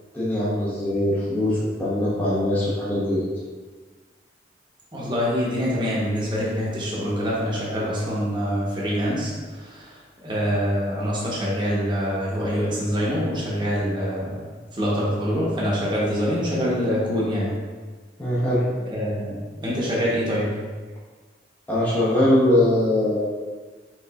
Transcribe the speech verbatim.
الدنيا عاملة ازاي؟ الفلوس بتتعاملك مع الناس والحاجات ديت. والله الدنيا تمام بالنسبة لي من ناحية الشغل وكده، فأنا شغال أصلا فريلانس. أنا أصلا شغال يو أي يو إكس ديزاينر، وشغال فلاتر ديفلوبر، فأنا شغال ديزاين وشغال كود يعني. مم، حلو. آه، أنت شغال إيه طيب؟ أنا شغال